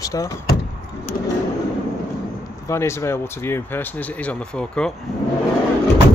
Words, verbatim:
Star. The van is available to view in person as it is on the forecourt.